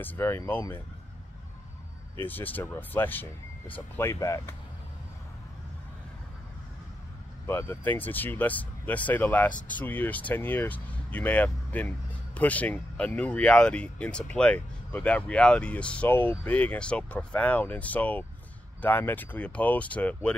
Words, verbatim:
This very moment is just a reflection. It's a playback. But the things that you, let's let's say the last two years, ten years, you may have been pushing a new reality into play, but that reality is so big and so profound and so diametrically opposed to what